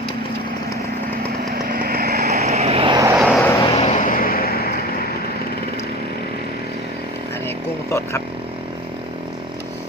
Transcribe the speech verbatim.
อันนี้กุ้งสดครับ